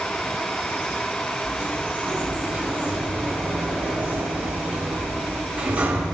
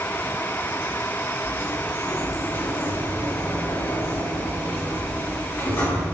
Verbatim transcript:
(no speech)